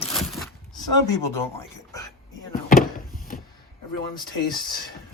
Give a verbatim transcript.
Some people don't like it, but you know, everyone's tastes